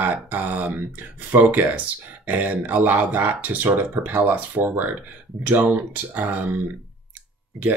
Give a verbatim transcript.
um, focus and allow that to sort of propel us forward. Don't um, get